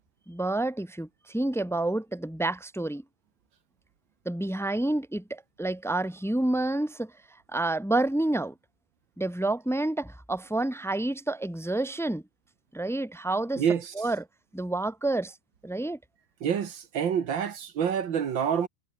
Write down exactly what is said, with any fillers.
But if you think about the backstory, the behind it, like our humans are burning out, development often hides the exertion, right? How they Yes, suffer, the workers, right? yes, and that's where the norm